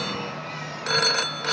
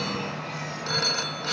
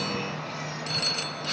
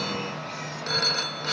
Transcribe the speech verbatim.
(no speech)